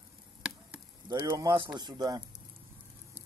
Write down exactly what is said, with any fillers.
Даем масло сюда.